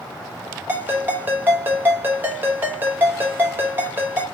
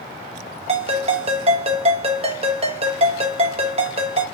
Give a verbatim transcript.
(no speech)